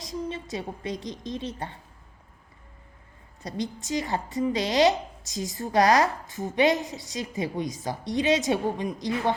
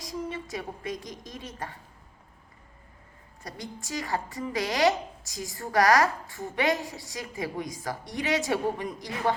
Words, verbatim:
십육 제곱 빼기 일이다. 자, 밑이 같은데 지수가 두 배씩 되고 있어. 일의 제곱은 일과